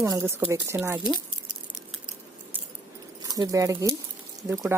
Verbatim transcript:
ಒಣಗಿಸ್ಕೋಬೇಕು ಚೆನ್ನಾಗಿ. ಇದು ಬ್ಯಾಡಗಿ ಇದು ಕೂಡ